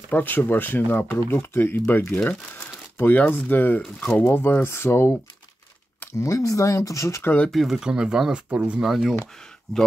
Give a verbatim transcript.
patrzę właśnie na produkty I B G, pojazdy kołowe są moim zdaniem troszeczkę lepiej wykonywane w porównaniu do